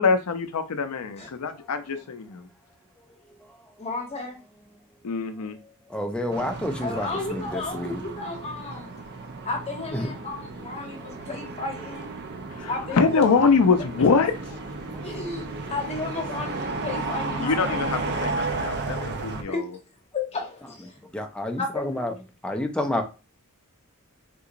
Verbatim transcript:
Last time you talked to that man, because I, I just seen him. Monte? Mm-hmm. Oh, Bill, well, I thought you was about to sleep this week. After him and Ronnie was play fighting. Him and Ronnie was what? After him and Ronnie was play fighting. You don't even have to say that now. That was video. Yeah, are you talking about, are you talking about